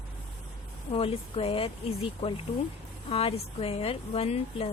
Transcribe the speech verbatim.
whole square is equal to are square one plus